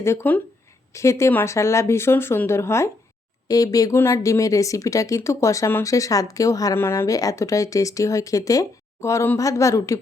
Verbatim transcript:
দেখুন খেতে মাশাআল্লাহ ভীষণ সুন্দর হয়। এই বেগুন আর ডিমের রেসিপিটা কিন্তু কষা মাংসের স্বাদকেও হার মানাবে, এতটাই টেস্টি হয় খেতে। গরম ভাত বা রুটি